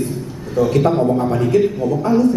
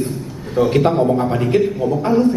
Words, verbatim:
Kalau kita ngomong apa dikit, ngomong ah lu